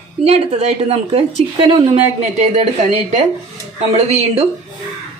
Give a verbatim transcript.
ഇനി അടുത്തതായിട്ട് നമുക്ക് ചിക്കൻ ഒന്ന് മാഗ്നേറ്റ് ചെയ്തെടുക്കാനായിട്ട് നമ്മൾ വീണ്ടും